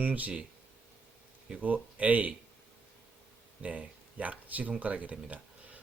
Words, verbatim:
중지, 그리고 A, 네, 약지 손가락이 됩니다.